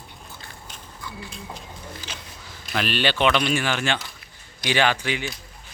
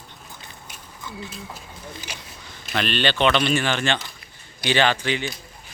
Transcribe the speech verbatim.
നല്ല കോടമഞ്ഞ് നിറഞ്ഞ ഈ രാത്രിയിൽ